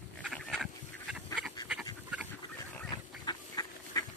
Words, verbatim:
(no speech)